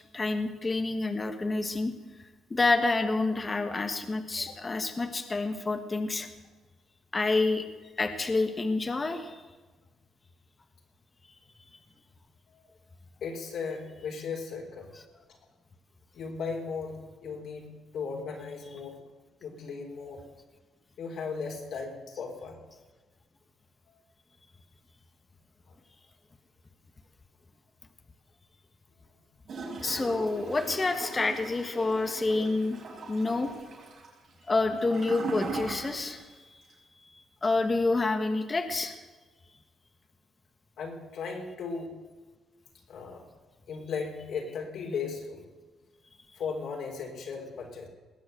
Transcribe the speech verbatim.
time cleaning and organizing that I don't have as much as much time for things I actually enjoy. It's a vicious cycle. You buy more, you need to organize more, you clean more, you have less time for fun. So, what's your strategy for saying no uh, to new purchases? Uh, do you have any tricks? I'm trying to uh, implement a thirty days rule for non essential purchases.